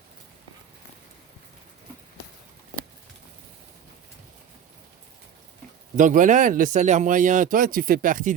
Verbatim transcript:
Donc voilà, le salaire moyen, toi, tu fais partie